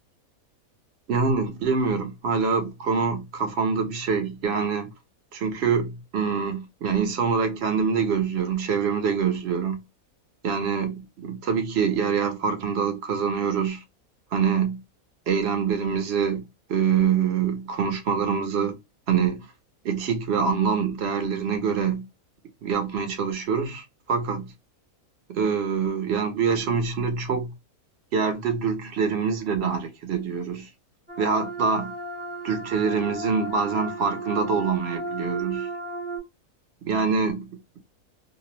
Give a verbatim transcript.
Yani bilemiyorum. Hala bu konu kafamda bir şey. Yani çünkü hmm, yani insan olarak kendimi de gözlüyorum, çevremi de gözlüyorum. Yani tabii ki yer yer farkındalık kazanıyoruz. Hani eylemlerimizi, e, konuşmalarımızı hani etik ve anlam değerlerine göre yapmaya çalışıyoruz. Fakat e, yani bu yaşam içinde çok yerde dürtülerimizle de hareket ediyoruz. Ve hatta dürtülerimizin bazen farkında da olamayabiliyoruz. Yani